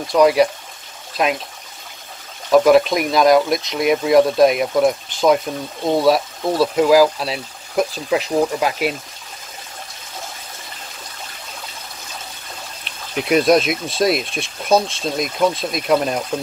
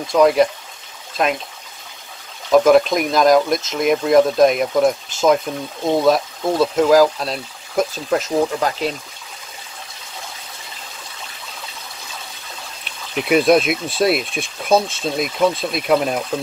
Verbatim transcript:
Tiger tank. I've got to clean that out literally every other day. I've got to siphon all that, all the poo out, and then put some fresh water back in. Because as you can see, it's just constantly, constantly coming out from